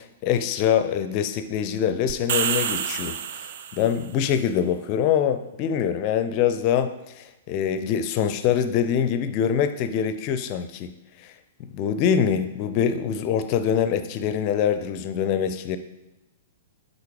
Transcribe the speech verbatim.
ekstra e, destekleyicilerle senin önüne geçiyor. Ben bu şekilde bakıyorum ama bilmiyorum. Yani biraz daha e, sonuçları dediğin gibi görmek de gerekiyor sanki. Bu değil mi? Bu bir orta dönem etkileri nelerdir, uzun dönem etkileri?